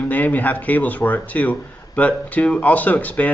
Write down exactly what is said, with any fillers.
They even have cables for it too. But to also expand